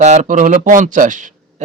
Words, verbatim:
তারপর হলো পঞ্চাশ